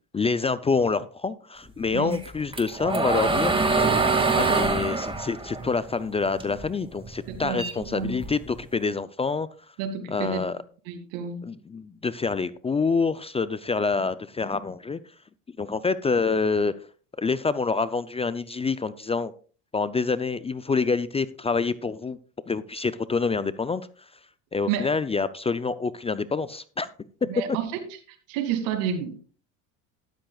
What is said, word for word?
Les impôts, on leur prend, mais en plus de ça, on va leur dire ah, mais c'est- c'est c'est toi la femme de la, de la famille, donc c'est C'est ta ça, exactement. responsabilité de t'occuper des enfants, Da t'occuper del euh, marito. de faire les courses, de faire la, de faire à manger. Donc en fait, euh, les femmes, on leur a vendu un idyllique en disant pendant des années, il vous faut l'égalité, il faut travailler pour vous, pour que vous puissiez être autonome et indépendante. Et au Mais, final, il n'y a absolument aucune indépendance. mais en fait, cette histoire des